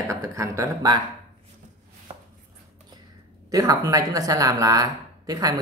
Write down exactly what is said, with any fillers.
tập thực hành toán lớp ba. Tiết học hôm nay chúng ta sẽ làm là tiết hai mươi